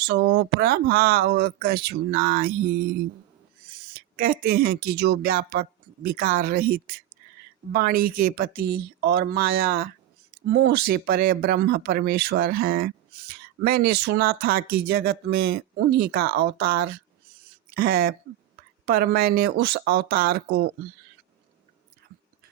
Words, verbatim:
सो प्रभाव कछु नाही। कहते हैं कि जो व्यापक विकार रहित वाणी के पति और माया मोह से परे ब्रह्म परमेश्वर हैं। मैंने सुना था कि जगत में उन्हीं का अवतार है, पर मैंने उस अवतार को